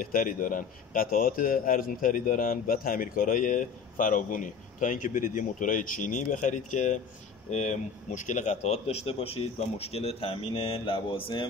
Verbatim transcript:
بهتری دارن، قطعات ارزونتری دارن و تعمیرکارای فراوانی، تا اینکه برید یه موتورای چینی بخرید که مشکل قطعات داشته باشید و مشکل تامین لوازم